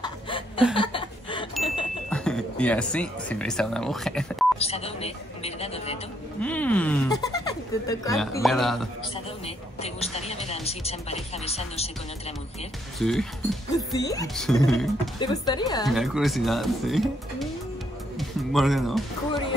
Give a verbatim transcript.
Y así se besa a una mujer. Sadome, ¿verdad o reto? Mmm. Te tocó a ti. Verdad. Sadome, ¿te gustaría ver a Ansich en pareja besándose con otra mujer? Sí. ¿Sí? Sí. ¿Te gustaría? Me da curiosidad, sí. ¿Por qué no? Curiosidad.